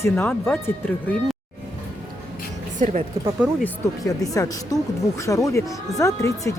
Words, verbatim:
Ціна двадцять три гривні. Серветки паперові сто п'ятдесят штук, двохшарові за тридцять